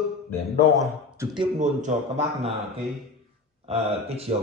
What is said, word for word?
để đo trực tiếp luôn cho các bác là cái uh, cái chiều